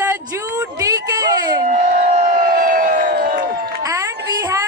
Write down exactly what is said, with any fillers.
Jude D K. And we have